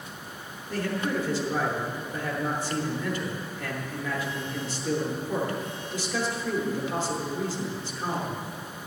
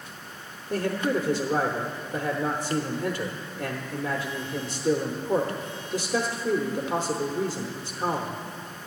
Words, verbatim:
They had heard of his arrival, but had not seen him enter, and, imagining him still in port, discussed freely the possible reason of his calling.